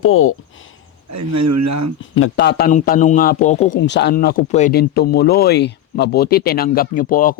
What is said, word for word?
po. Ay, ngayon lang. Nagtatanong-tanong nga po ako kung saan ako pwedeng tumuloy. Mabuti, tinanggap niyo po ako.